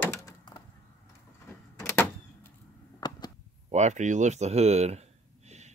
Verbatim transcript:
Well, after you lift the hood,